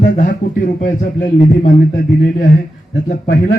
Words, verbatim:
आता दहा कोटी रुपयाचा आपल्याला निधी मान्यता दिलेली आहे. त्यातला पहिला